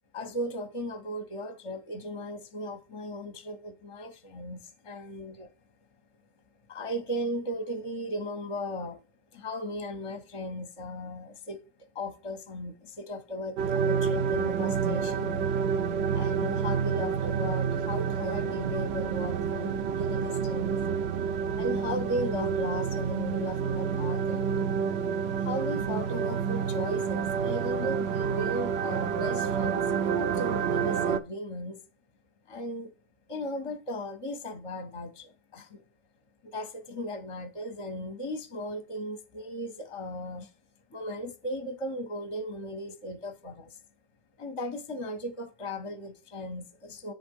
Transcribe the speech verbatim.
As you're talking about your trip, it reminds me of my own trip with my friends, and I can totally remember how me and my friends uh, sit after some sit afterward our trip in the bus station, and how we laughed about how tired we were while walking to the distance, and how we got lost in the middle of our path, and how we fought over food choices, even though we were uh, best friends. We had so many disagreements, and you know, but uh, we survived that trip. That's the thing that matters, and these small things, these uh, moments, they become golden memories later for us, and that is the magic of travel with friends. So